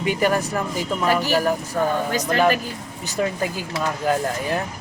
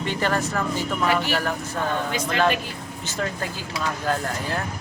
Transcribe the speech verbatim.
veterans lang dito mga Taguig. Gala sa Western Taguig. Western Taguig mga gala. Ayan.